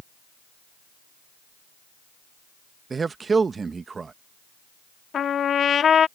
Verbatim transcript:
"They have killed him," he cried.